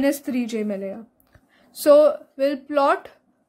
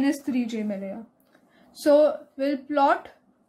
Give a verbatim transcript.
minus three j मिलेगा. So we'll plot